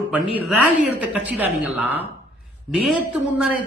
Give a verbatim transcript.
பண்ணி ரேலி எடுத்த கட்சிடா நீங்கெல்லாம். நேத்து முன்னாடி